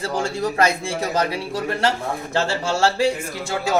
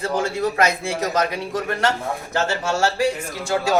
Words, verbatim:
বলে দিব, প্রাইস নিয়ে কেউ বার্গেনিং করবেন না। যাদের ভালো লাগবে স্ক্রিনশট দিয়ে